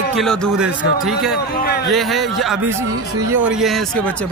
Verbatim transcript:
Kilo दूध है इसका, ठीक है। ये है, ये अभी सुई है और ये है इसके बच्चे।